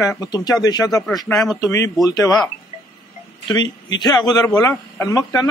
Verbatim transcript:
प्रश्न आहे, मग तुमच्या देशाचा प्रश्न आहे, मग तुम्ही बोलते व्हा, तुम्ही इथे अगोदर बोला आणि मग त्यांना